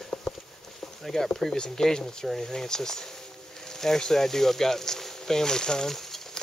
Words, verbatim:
I got previous engagements or anything. It's just, actually I do, I've got family time.